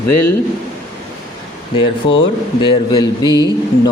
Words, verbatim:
will, therefore there will be no